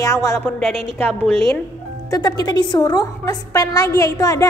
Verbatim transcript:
Ya, walaupun udah ada yang dikabulin, tetap kita disuruh nge-spend lagi, yaitu ada